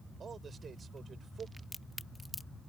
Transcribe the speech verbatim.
All the states voted for...